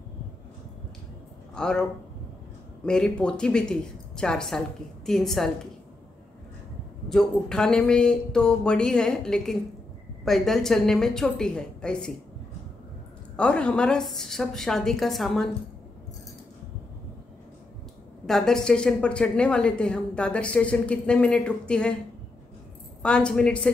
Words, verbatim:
और मेरी पोती भी थी चार साल की, तीन साल की, जो उठाने में तो बड़ी है लेकिन पैदल चलने में छोटी है ऐसी। और हमारा सब शादी का सामान, दादर स्टेशन पर चढ़ने वाले थे हम। दादर स्टेशन कितने मिनट रुकती है? पाँच मिनट से